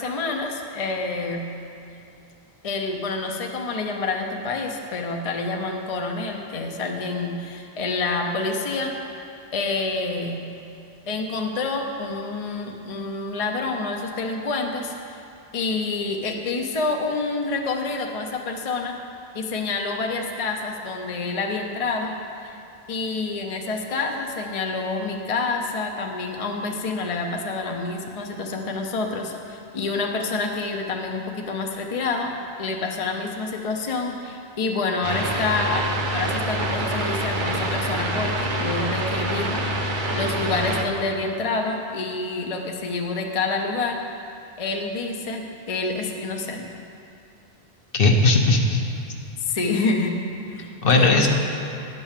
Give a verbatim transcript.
semanas, eh, el, bueno, no sé cómo le llamarán en tu país, pero acá le llaman coronel, que es alguien en la policía, eh, encontró un, un ladrón, uno de esos delincuentes, y hizo un recorrido con esa persona y señaló varias casas donde él había entrado. Y en esas casas señaló mi casa, también a un vecino le había pasado la misma situación que nosotros, y una persona que vive también un poquito más retirada le pasó la misma situación. Y bueno, ahora está, ahora se está judicial con esa persona porque los lugares donde había entrado y lo que se llevó de cada lugar. Él dice que él es inocente. ¿Qué? Sí. Bueno, eso